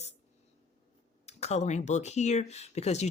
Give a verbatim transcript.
coloring book here because you